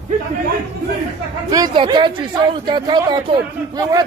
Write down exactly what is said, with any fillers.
Fix the country so we can come back home. We want